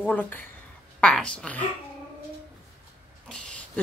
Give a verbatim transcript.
behoorlijk paarsig.